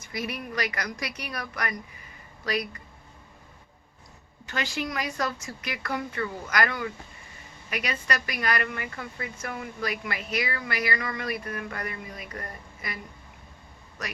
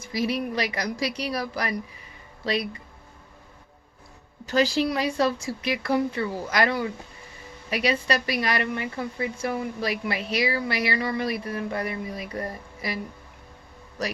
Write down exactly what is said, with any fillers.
reading, like, I'm picking up on, like, pushing myself to get comfortable. I don't, I guess stepping out of my comfort zone, like, my hair, my hair normally doesn't bother me like that, and